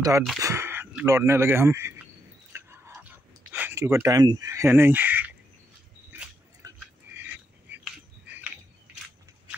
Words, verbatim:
आज लौटने लगे हम, क्योंकि टाइम है नहीं।